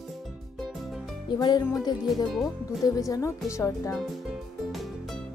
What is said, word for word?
এবার এর মধ্যে দিয়ে দেব দুধে ভেজানো কেশরটা।